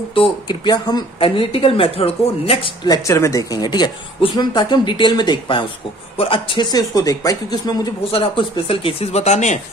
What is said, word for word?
तो कृपया हम एनालिटिकल मेथड को नेक्स्ट लेक्चर में देखेंगे, ठीक है, उसमें ताकि हम डिटेल में देख पाए उसको और अच्छे से उसको देख पाए, क्योंकि उसमें मुझे बहुत सारे आपको स्पेशल केसेस बताने हैं